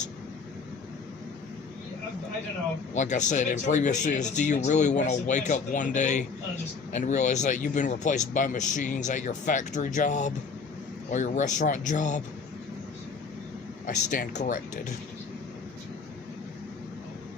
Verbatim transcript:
I don't know. Like I said in previous seasons, do you really want to wake up one day and realize that you've been replaced by machines at your factory job or your restaurant job? I stand corrected.